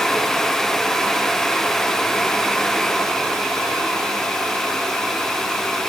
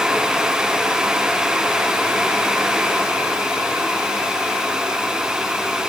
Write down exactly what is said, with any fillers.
(no speech)